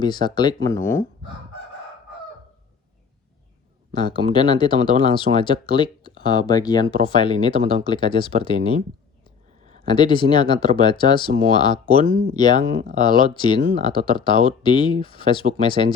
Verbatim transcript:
bisa klik menu. Nah, kemudian nanti teman-teman langsung aja klik uh, bagian profile ini, teman-teman klik aja seperti ini. Nanti di sini akan terbaca semua akun yang uh, login atau tertaut di Facebook Messenger.